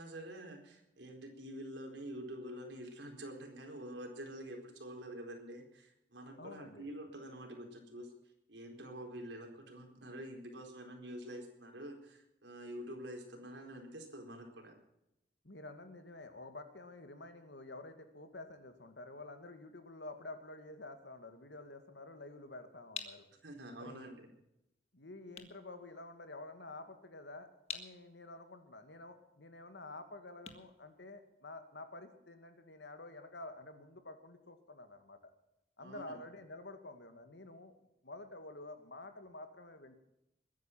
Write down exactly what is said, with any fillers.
సరే ఏంటి టీవీల్లోని, యూట్యూబుల్లోని ఇట్లాంటి చూడటం గానీ, ఒరిజినల్‌గా ఎప్పుడు చూడలేదు గదండీ. మనకు కూడా ఆ అవునండి. ఫీల్ ఉంటదనమాట కొంచెం చూసి. ఏంట్రా బాబు ఈళ్ళు ఇలా కొట్టుకుంటున్నారు, ఇందుకోసమేనా న్యూస్‌లో ఇస్తున్నారు, ఆహ్, యూట్యూబ్‌లో ఇస్తున్నారని అనిపిస్తది మనకు కూడా. మీరన్నది నిజమే. ఒక పక్కేమో ఈ రిమైనింగ్ ఎవరైతే కో ప్యాసెంజర్స్ ఉంటారో వాళ్ళందరూ యూట్యూబుల్లో అప్పుడే అప్‌లోడ్ చేసేస్తా ఉండారు. వీడియోలు తీస్తున్నారు, లైవ్‌లు పెడతా ఉన్నారు. మరి అవునండి. ఏ ఏంట్రా బాబు ఇలా ఉన్నారు ఎవరన్నా ఆపొచ్చు గదా! అని నేను అనుకుంటున్నా. నేను నేనేమన్నా ఆపగలను అంటే నా నా పరిస్థితి ఏందంటే నేను ఏడో ఎనకాల అంటే ముందు పక్కుండి చూస్తున్నాననమాట. అందరూ అవునండి. ఆల్రెడీ నిలబడుకోని ఉన్నారు. నేను మొదట వాళ్ళు మాటలు మాత్రమే వింటున్నా.